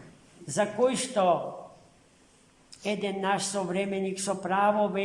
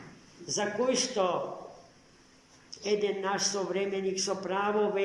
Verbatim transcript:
za koji što jedan naš sovremenik so pravo